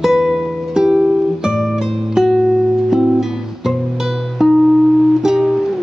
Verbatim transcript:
(no speech)